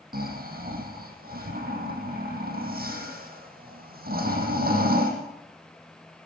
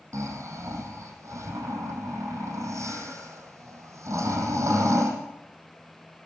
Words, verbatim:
(no speech)